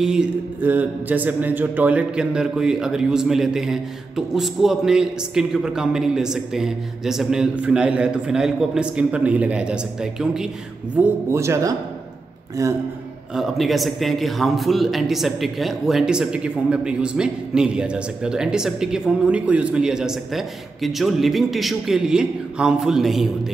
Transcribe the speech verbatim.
जैसे अपने जो टॉयलेट के अंदर कोई अगर यूज़ में लेते हैं तो उसको अपने स्किन के ऊपर काम में नहीं ले सकते हैं। जैसे अपने फिनाइल है तो फिनाइल को अपने स्किन पर नहीं लगाया जा सकता है, क्योंकि वो बहुत ज़्यादा अपने कह सकते हैं कि हार्मफुल एंटीसेप्टिक है, वो एंटीसेप्टिक के फॉर्म में अपने यूज़ में नहीं लिया जा सकता। तो एंटीसेप्टिक के फॉर्म में उन्हीं को यूज़ में लिया जा सकता है कि जो लिविंग टिश्यू के लिए हार्मफुल नहीं होते।